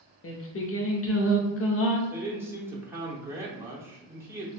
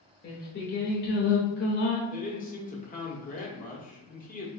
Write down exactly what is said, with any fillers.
It's beginning to look a lot. They didn't seem to pound Grant much, and he had